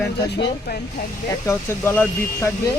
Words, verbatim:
pant থাকবে, একটা হচ্ছে গলার বিট থাকবে,